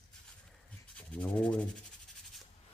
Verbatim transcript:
Nồi